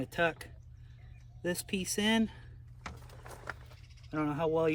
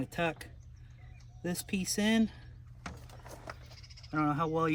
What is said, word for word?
Tuck this piece in. I don't know how well you